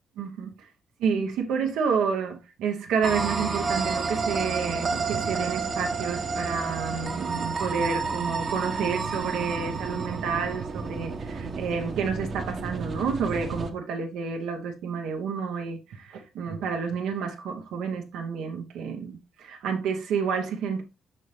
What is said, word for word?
Ujú. Sí, sí, por eso es cada vez más importante, ¿no? Que se, que se den espacios para mm, poder como conocer sobre salud mental, sobre eh, qué nos está pasando, ¿no? Sobre cómo fortalecer la autoestima de uno y mm, para los niños más jo- jóvenes también, que antes igual se, cen-